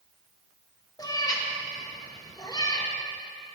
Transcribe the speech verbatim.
(no speech)